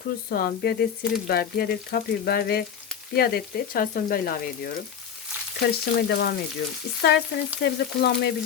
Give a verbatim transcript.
tur soğan, bir adet sivri biber, bir adet kapya biber ve bir adet de çarşamba ilave ediyorum. Karıştırmaya devam ediyorum. İsterseniz sebze kullanmayabilirsiniz.